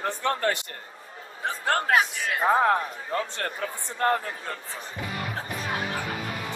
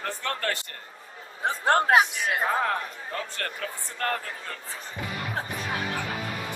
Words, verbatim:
Rozglądaj się. Rozglądaj się. A, dobrze, profesjonalny twórca.